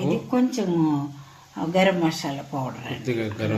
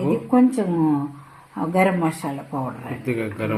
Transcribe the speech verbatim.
ఇది కొంచెము గరం మసాలా పౌడర్.